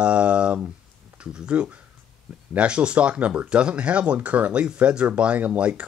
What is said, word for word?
Um, national stock number. Doesn't have one currently. Feds are buying them like